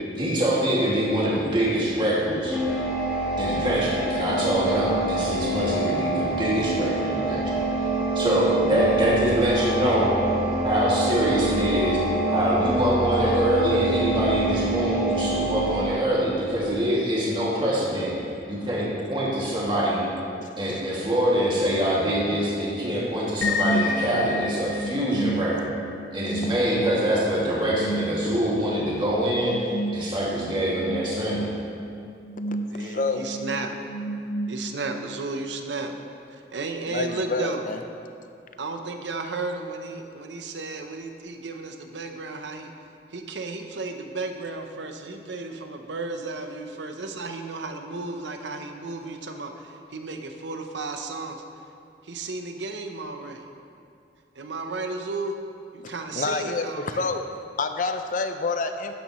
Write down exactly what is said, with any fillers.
He told me it would be one of the biggest records in the country. And I told him in six months it would be the biggest record in the country. So that, that just lets you know how serious it is. I don't move up on it early, and anybody in this room will swoop up on it early because it is it's no precedent. You can't point to somebody in, in Florida and say, I did this, and you can't point to somebody in Cali. It's a fusion record. And it's made because that's the direction that Azul wanted to go in, and Cypress gave him that same. He snapped. He snapped. Azul, you snapped. And, and look though, I don't think y'all heard him when he when he said when he, he giving us the background how he he can't he played the background first. So he played it from a bird's eye view first. That's how he know how to move, like how he move. You talking about he making four to five songs. He seen the game already. Am I right, Azul? You kind of nah, yeah, for sure. I gotta say, bro, that